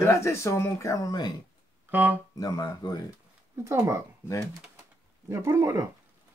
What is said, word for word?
Did I just show him on camera, man? Huh? Never mind. Go ahead. What you talking about? Man. Yeah, put him up there.